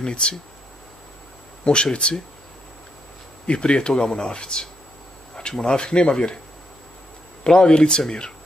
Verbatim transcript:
vjernici, mušrici i prije toga munafici. Znači munafik nema vjere. Pravi licemir,